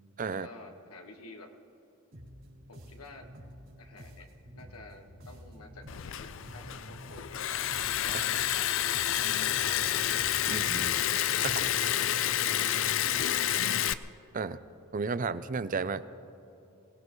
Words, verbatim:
แล้วก็อ่าหาวิธีแบบผมคิดว่าอาหารเนี่ยน่าจะต้องมาจากน่าจะพวกโปรตีนอืมอ่าผมมีคำถามที่น่าสนใจมาก